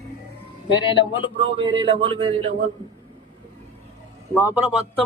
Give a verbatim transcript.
వేరే level bro, వేరే level వేరే లెవెల్ లోపల మొత్తం